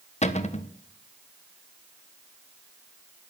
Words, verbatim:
(no speech)